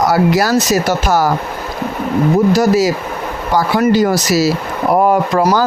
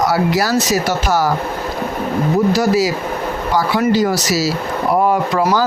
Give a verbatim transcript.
अज्ञान से तथा बुद्धदेव पाखंडियों से और प्रमाद